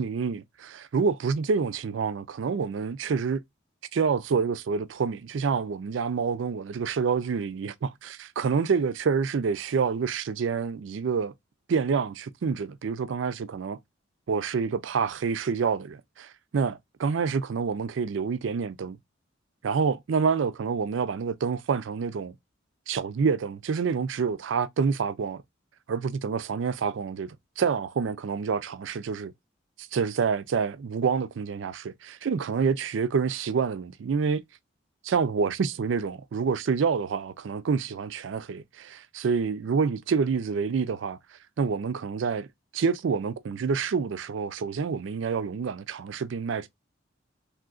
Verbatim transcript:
你如果不是这种情况呢，可能我们确实需要做一个所谓的脱敏，就像我们家猫跟我的这个社交距离一样，可能这个确实是得需要一个时间、一个变量去控制的。比如说刚开始可能我是一个怕黑睡觉的人，那刚开始可能我们可以留一点点灯，然后慢慢的可能我们要把那个灯换成那种小夜灯，就是那种只有它灯发光，而不是整个房间发光的这种。再往后面可能我们就要尝试，就是这是在在无光的空间下睡，这个可能也取决于个人习惯的问题。因为像我是属于那种如果睡觉的话，我可能更喜欢全黑。所以如果以这个例子为例的话，那我们可能在接触我们恐惧的事物的时候，首先我们应该要勇敢的尝试并迈